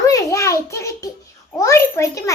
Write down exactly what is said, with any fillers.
ഒരു രാത്രി കിട്ടി ഓടിപ്പോയിട്ട്